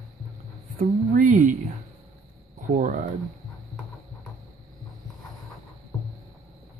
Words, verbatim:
three chloride.